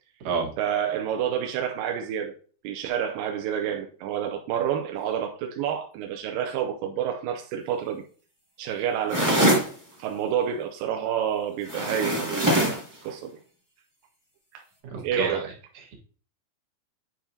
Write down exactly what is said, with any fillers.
اه. فالموضوع ده بيشرخ معايا بزياده، بيشرخ معايا بزياده جامد. هو انا بتمرن العضله بتطلع، انا بشرخها وبكبرها في نفس الفتره دي، شغال على ده. فالموضوع بيبقى بصراحه بيبقى هايل في القصه دي. ايه اوكي. رايك؟